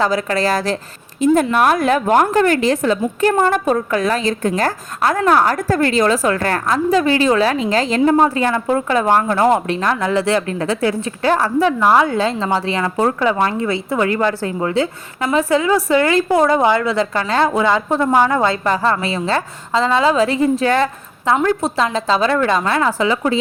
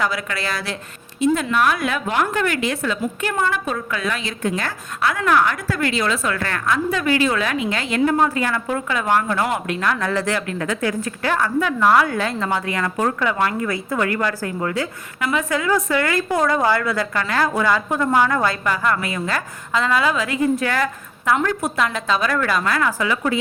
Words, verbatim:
தவறு கிடையாது. இந்த நாளில் வாங்க வேண்டிய சில முக்கியமான பொருட்கள்லாம் இருக்குங்க. அதை நான் அடுத்த வீடியோவில் சொல்கிறேன். அந்த வீடியோவில் நீங்கள் என்ன மாதிரியான பொருட்களை வாங்கணும் அப்படின்னா நல்லது அப்படின்றத தெரிஞ்சுக்கிட்டு அந்த நாளில் இந்த மாதிரியான பொருட்களை வாங்கி வைத்து வழிபாடு செய்யும்பொழுது நம்ம செல்வ செழிப்போடு வாழ்வதற்கான ஒரு அற்புதமான வாய்ப்பாக அமையுங்க. அதனால் வருகின்ற தமிழ் புத்தாண்டை தவற விடாமல் நான் சொல்லக்கூடிய